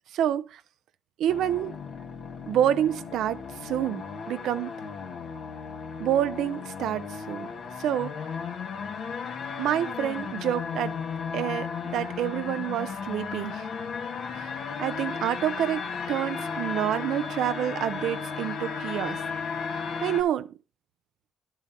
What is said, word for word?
So even boarding starts soon become boarding starts soon. So my friend joked at uh, that everyone was sleepy. I think autocorrect turns normal travel updates into chaos. I know